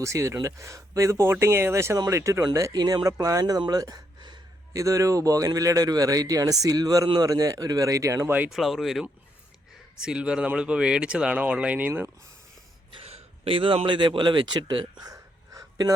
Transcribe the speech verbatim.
Use ചെയ്തിട്ടുണ്ട്. അപ്പോൾ ഇത് പോട്ടിങ് ഏകദേശം നമ്മൾ ഇട്ടിട്ടുണ്ട്. ഇനി നമ്മുടെ പ്ലാന്റ് നമ്മൾ ഇതൊരു ബോഗൻവില്ലയുടെ ഒരു വെറൈറ്റിയാണ്, സിൽവർ എന്ന് പറഞ്ഞ ഒരു വെറൈറ്റിയാണ്. വൈറ്റ് ഫ്ലവർ വരും, സിൽവർ നമ്മളിപ്പോൾ മേടിച്ചതാണ് ഓൺലൈനിൽ നിന്ന്. അപ്പോൾ ഇത് നമ്മൾ ഇതേപോലെ വെച്ചിട്ട് പിന്നെ